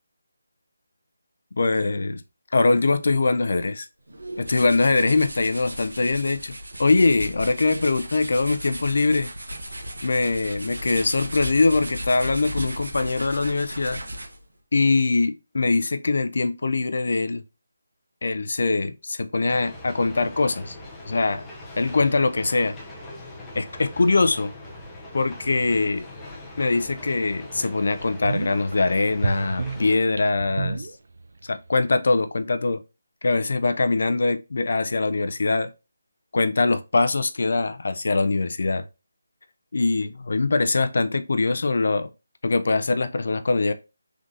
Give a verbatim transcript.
Pues ahora último estoy jugando ajedrez. Estoy jugando ajedrez y me está yendo bastante bien, de hecho. Oye, ahora que me preguntas de qué hago en mis tiempos libres, me, me quedé sorprendido porque estaba hablando con un compañero de la universidad y me dice que en el tiempo libre de él, él se, se pone a, a contar cosas. O sea, él cuenta lo que sea. Es, es curioso porque me dice que se pone a contar granos de arena, piedras, o sea, cuenta todo, cuenta todo. Que a veces va caminando de- de- hacia la universidad, cuenta los pasos que da hacia la universidad. Y hoy me parece bastante curioso lo, lo que pueden hacer las personas cuando llegan.